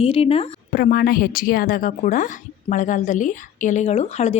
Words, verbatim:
ನೀರಿನ ಪ್ರಮಾಣ ಹೆಚ್ಚಿಗೆ ಆದಾಗ ಕೂಡ ಮಳೆಗಾಲದಲ್ಲಿ ಎಲೆಗಳು ಹಳದಿ